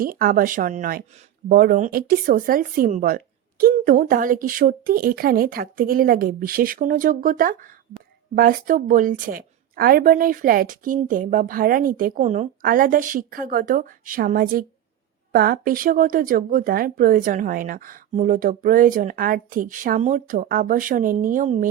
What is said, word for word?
আবাসন নয়, বরং একটি সোশ্যাল সিম্বল। কিন্তু তাহলে কি সত্যি এখানে থাকতে গেলে লাগে বিশেষ কোনো যোগ্যতা? বাস্তব বলছে আরবানায় ফ্ল্যাট কিনতে বা ভাড়া নিতে কোনো আলাদা শিক্ষাগত, সামাজিক বা পেশাগত যোগ্যতার প্রয়োজন হয় না। মূলত প্রয়োজন আর্থিক সামর্থ্য, আবাসনের নিয়ম